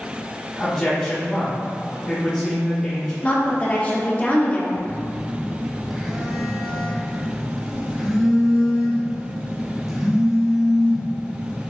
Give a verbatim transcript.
Objection one. It would seem that angels... Not but that I shall be down again.